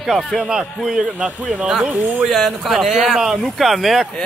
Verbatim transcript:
Café na cuia, na cuia não, na no, cuia, é no caneco. Café na, no caneco. É.